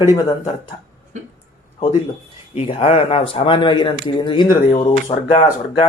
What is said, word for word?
ಕಡಿಮದಂತ ಅರ್ಥ. ಹೌದಿಲ್ಲ? ಈಗ ನಾವು ಸಾಮಾನ್ಯವಾಗಿ ಏನಂತೀವಿ ಅಂದರೆ ಇಂದ್ರದೇವರು ಸ್ವರ್ಗ ಸ್ವರ್ಗ